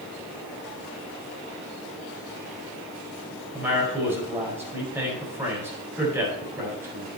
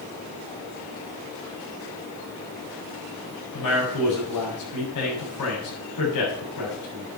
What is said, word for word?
America was at last repaying to France her debt of gratitude.